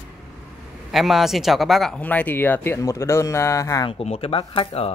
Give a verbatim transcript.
Em xin chào các bác ạ. Hôm nay thì tiện một cái đơn hàng của một cái bác khách ở